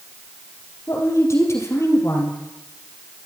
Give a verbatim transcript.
What will you do to find one?